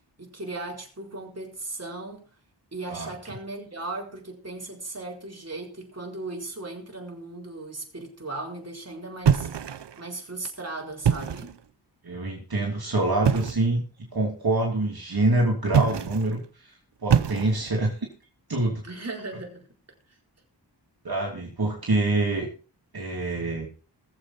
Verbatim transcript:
e criar, tipo, competição e achar que é Exato. melhor porque pensa de certo jeito, e quando isso entra no mundo espiritual me deixa ainda mais, mais frustrada, sabe? Eu entendo o seu lado, assim, e concordo em gênero, grau, número, potência, tudo, sabe? Porque é,